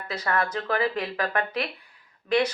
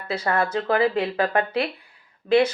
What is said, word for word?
সাহায্য করে বেল পেপারটি। বেশ